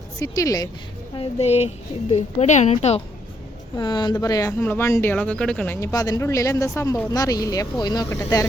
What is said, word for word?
സിറ്റില്ലേ അതെ ഇത് ഇവിടെയാണ് കേട്ടോ എന്താ പറയുക നമ്മൾ വണ്ടികളൊക്കെ കിടക്കണം. ഇനിയിപ്പോൾ അതിൻ്റെ ഉള്ളിൽ എന്താ സംഭവം എന്ന് അറിയില്ല, പോയി നോക്കട്ടെ. തിര